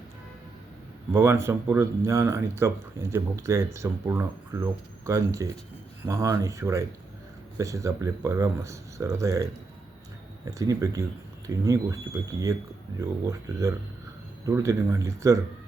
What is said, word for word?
भगवान संपूर्ण ज्ञान आणि तप यांचे भोक्ते आहेत. संपूर्ण लोकांचे महान ईश्वर आहेत. तसेच आपले परम सरहृदय आहेत. या तिन्हीपैकी तिन्ही गोष्टीपैकी एक जो गोष्ट जर दृढतेने मांडली तर